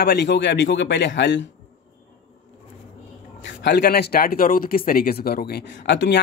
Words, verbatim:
यहाँ पर लिखोगे, अब लिखोगे पहले हल हल करना स्टार्ट करोगे तो किस तरीके से करोगे। अब तुम यहाँ